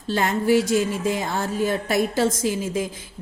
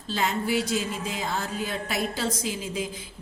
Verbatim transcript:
language ಏನಿದೆ, ಅಲ್ಲಿಯ titles ಏನಿದೆ